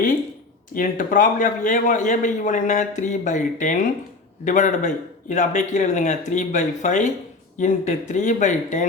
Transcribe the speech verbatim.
into probability of A A by E one என்ன three by ten divided by இது அப்படியே கீழே எழுதுங்க three by five into three by ten